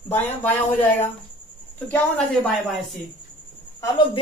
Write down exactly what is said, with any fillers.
बायां बायां हो जाएगा। तो क्या होना चाहिए बाएं बाएं से? आप लोग